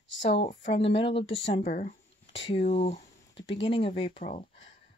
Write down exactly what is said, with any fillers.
So from the middle of December to the beginning of April,